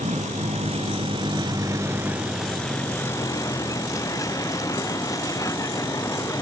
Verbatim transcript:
(no speech)